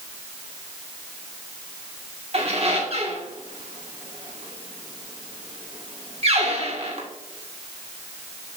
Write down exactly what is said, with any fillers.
(no speech)